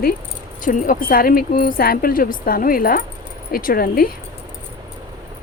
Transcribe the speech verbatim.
చున్నీ ఒకసారి మీకు శాంపిల్ చూపిస్తాను. ఇలా ఇది చూడండి,